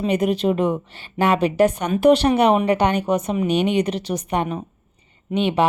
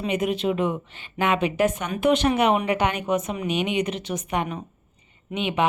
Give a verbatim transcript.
ఎదురుచూడు. నా బిడ్డ సంతోషంగా ఉండటాని కోసం నేను ఎదురు చూస్తాను. నీ